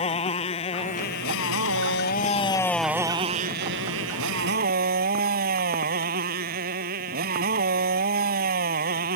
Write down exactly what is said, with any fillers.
(no speech)